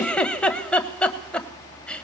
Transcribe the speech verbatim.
(no speech)